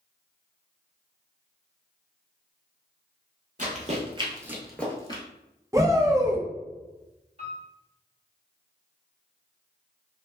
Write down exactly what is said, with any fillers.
(no speech)